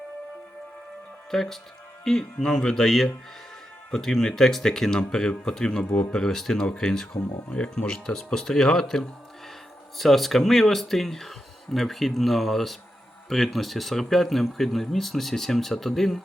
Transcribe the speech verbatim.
текст і нам видає потрібний текст, який нам потрібно було перевести на українську мову. Як можете спостерігати, царська милостинь, необхідно спритності сорок п'ять, необхідної міцності сімдесят один,